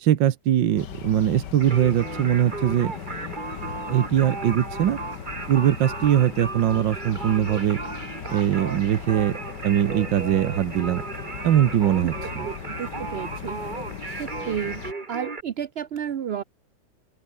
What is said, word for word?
সে কাজটি মানে স্থগিত হয়ে যাচ্ছে। মনে হচ্ছে যে এটি আর এগুচ্ছে না। পূর্বের কাজটিই হয়তো এখন আমার অসম্পূর্ণভাবে এ রেখে আমি এই কাজে হাত দিলাম। এমনটি মনে হচ্ছে। বুঝতে পেরেছি। সত্যি। আর এটা কি আপনার র